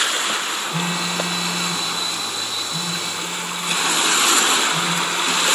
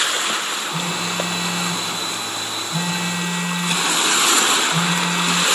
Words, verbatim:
(no speech)